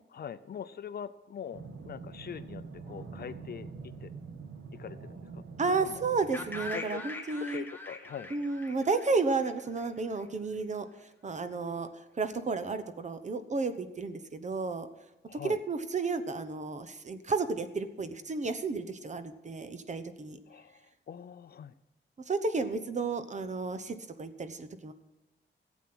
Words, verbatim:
はい。もうそれはもうなんか週によってこう変えていっていかれてるんですか？ああ、そうですね。だからほんとに、う時計とか、はい。ーん、ま、大体はなんかそのなんか今お気に入りの、まあ、あの、クラフトコーラがあるところよをよく行ってるんですけど、ま、時はい。々もう普通になんかあの、すえ、家族でやってるっぽいんで、普通に休んでる時とかあるんで、行きたい時に。ああ、はい。ま、そういう時は別のあの、施設とか行ったりする時も